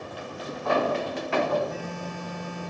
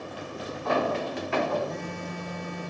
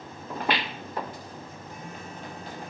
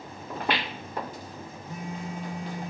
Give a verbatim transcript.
(no speech)